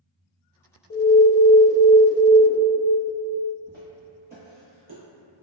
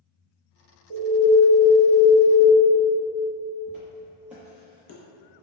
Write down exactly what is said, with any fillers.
(no speech)